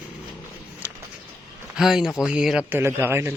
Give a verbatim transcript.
Hay nako, hirap talaga. Kailan